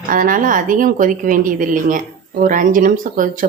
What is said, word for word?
அதனால் அதிகம் கொதிக்க வேண்டியது இல்லைங்க. ஒரு அஞ்சு நிமிஷம் கொதித்த